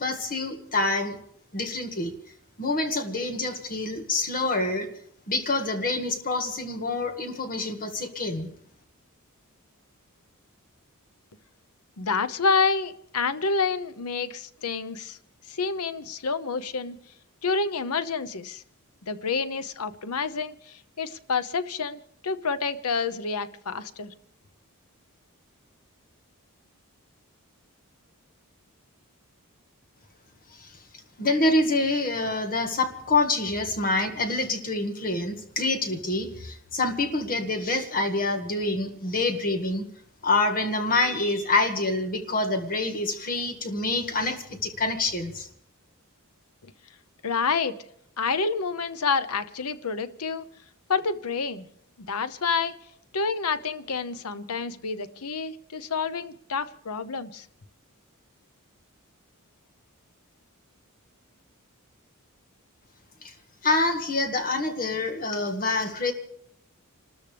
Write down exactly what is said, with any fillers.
perceive time differently. Moments of danger feel slower because the brain is processing more information per second. That's why adrenaline makes things seem in slow motion during emergencies. The brain is optimizing its perception to protect us react faster. Then there is a uh, the subconscious mind ability to influence creativity. Some people get their best ideas doing daydreaming or when the mind is ideal because the brain is free to make unexpected connections. Right. Idle movements are actually productive for the brain. That's why doing nothing can sometimes be the key to solving tough problems. And here the another uh, man